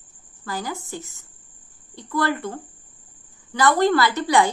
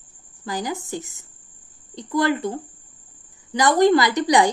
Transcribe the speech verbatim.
minus six equal to, now we multiply